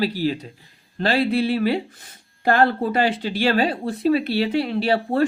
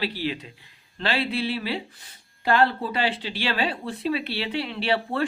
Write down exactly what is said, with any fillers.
में किए थे। नई दिल्ली में तालकोटा स्टेडियम है, उसी में किए थे। India post